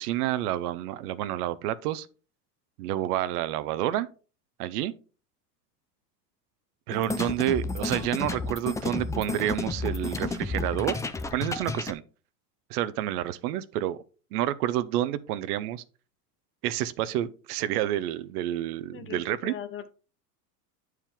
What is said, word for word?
cocina, lava, la, bueno, lavaplatos, luego va a la lavadora, allí. Pero ¿dónde? O sea, ya no recuerdo dónde pondríamos el refrigerador. Bueno, esa es una cuestión. Esa ahorita me la respondes, pero no recuerdo dónde pondríamos ese espacio que sería del, del, El del refri. refrigerador.